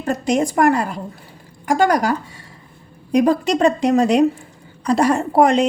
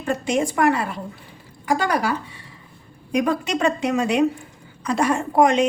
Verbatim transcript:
प्रत्ययच पाहणार आहोत. आता बघा विभक्ती प्रत्ययमध्ये आता हा कॉलेज